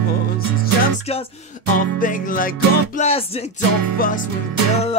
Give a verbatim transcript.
It's just cause all fake like gold plastic. Don't fuss with real life.